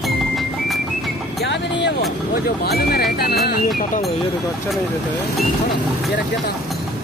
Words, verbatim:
याद नहीं है वो वो जो बालू में रहता ना, ये पता है, ये अच्छा नहीं रहता है, ये रख देता हूँ।